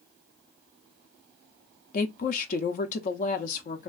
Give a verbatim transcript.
They pushed it over to the latticework